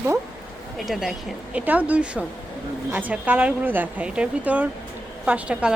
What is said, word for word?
এটা দেখেন, এটাও দুইশো। আচ্ছা কালারগুলো দেখায়, এটার ভিতর পাঁচটা কালার